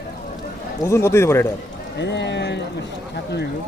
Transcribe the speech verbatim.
ওজন কত দিতে পারে এটা? সাত মণ